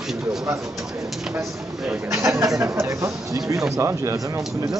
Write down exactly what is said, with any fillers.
Avec quoi? Tu dis que lui dans sa rame, j'ai jamais entendu les